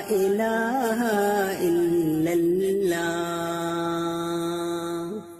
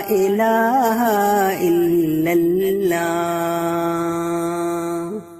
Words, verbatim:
إله إلا الله